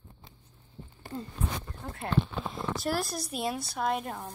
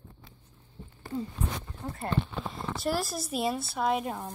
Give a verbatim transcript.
Okay, so this is the inside. Um,